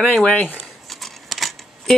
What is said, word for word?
But anyway,